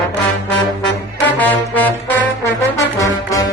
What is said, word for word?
(no speech)